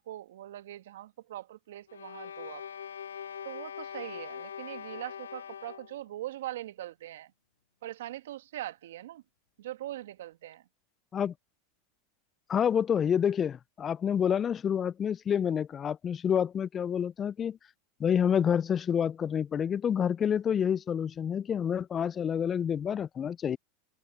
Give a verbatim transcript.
उसको वो लगे, जहाँ उसको प्रॉपर प्लेस है वहां दो आप। तो वो तो सही है, लेकिन ये गीला सूखा कपड़ा को जो रोज वाले निकलते हैं, परेशानी तो उससे आती है ना, जो रोज निकलते हैं। आप, हाँ वो तो है। ये देखिए, आपने बोला ना शुरुआत में, इसलिए मैंने कहा, आपने शुरुआत में क्या बोला था कि भाई हमें घर से शुरुआत करनी पड़ेगी, तो घर के लिए तो यही सॉल्यूशन है कि हमें पांच अलग अलग डिब्बा रखना चाहिए।